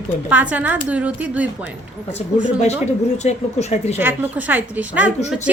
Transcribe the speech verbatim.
পাঁচ আনা দুই রতি দুই পয়েন্ট। আচ্ছা গোল্ডের বাইশ ক্যারেট ভরি হচ্ছে এক লক্ষ সাঁইত্রিশ হাজার। এক লক্ষ সাঁইত্রিশ না